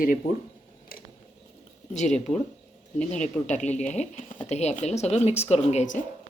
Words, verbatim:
जिरेपूड जिरेपूड आणि धणेपूड टाकलेली आहे. आता हे आपल्याला सगळं मिक्स करून घ्यायचं आहे.